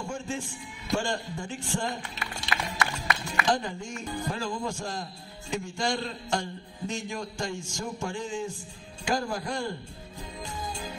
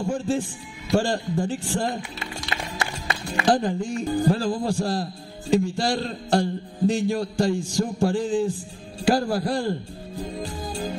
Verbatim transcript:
Fuertes para Danixa Analí. Bueno, vamos a invitar al niño Taizú Paredes Carvajal.